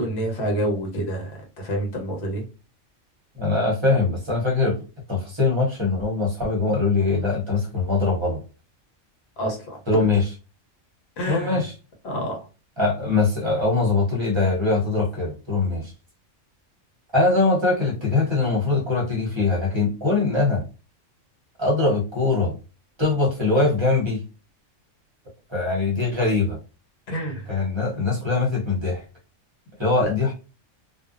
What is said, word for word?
ان هي فيها جو كده. انت فاهم انت النقطه دي؟ انا فاهم، بس انا فاكر تفاصيل الماتش ان هم اصحابي جم قالوا لي لا انت ماسك المضرب غلط. اصلا. قلت لهم ماشي. قلت لهم ماشي. اه. أ- مس... اول ما ظبطوا لي ايديا قالوا لي هتضرب كده، قلت لهم ماشي. انا زي ما قلت لك الاتجاهات اللي المفروض الكرة تيجي فيها، لكن كون ان انا اضرب الكورة تخبط في اللي واقف جنبي، يعني دي غريبة. كان النا- الناس كلها ماتت من الضحك. اللي هو لا، دي